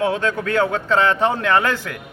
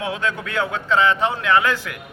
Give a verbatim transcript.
महोदय को भी अवगत कराया था और न्यायालय से